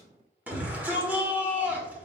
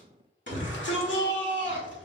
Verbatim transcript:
Come on!